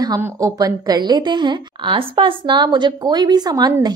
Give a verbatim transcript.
हम ओपन कर लेते हैं। आसपास ना मुझे कोई भी सामान नहीं